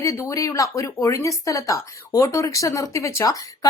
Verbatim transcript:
ദൂരെയുള്ള ഒരു ഒഴിഞ്ഞ സ്ഥലത്ത് ഓട്ടോറിക്ഷ നിർത്തിവെച്ച്